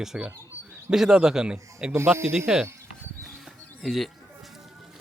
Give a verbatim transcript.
বেশি দেওয়া দরকার নেই, একদম বাতি দেখে এই যে